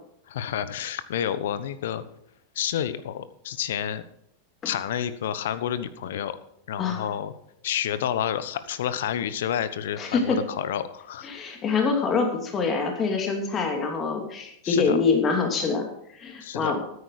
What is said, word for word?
哈哈，没有，我那个舍友之前谈了一个韩国的女朋友，然啊。后学到了韩，除了韩语之外，就是韩国的烤肉。哎，韩国烤肉不错呀，要配个生菜，然后解解是的，腻，蛮好吃的。是的，哇，